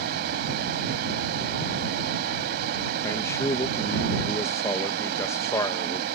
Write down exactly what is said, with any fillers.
I'm sure that the universe followed me thus far with